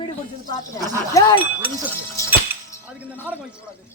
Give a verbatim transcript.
வீடு கொடுத்தது பாத்துறேன். அதுக்கு இந்த நாடகம் வைக்க கூடாது.